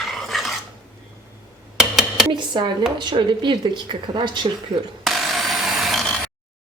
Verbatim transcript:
Mikserle şöyle bir dakika kadar çırpıyorum.